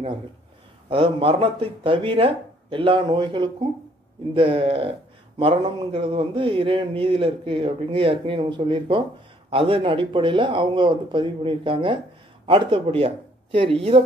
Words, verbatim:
அதாவது மரணத்தை தவிர எல்லா நோய்களுக்கும் இந்த மரணம்ங்கிறது வந்து இறைவன் நீதியில் இருக்குது அப்படிங்கிற ஏற்கனவே நம்ம சொல்லியிருக்கோம். அதன் அடிப்படையில் அவங்க வந்து பதிவு பண்ணியிருக்காங்க. அடுத்தபடியாக சரி இதை